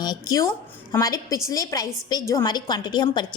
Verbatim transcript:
क्यों? हमारे पिछले प्राइस पे जो हमारी क्वांटिटी हम परचेज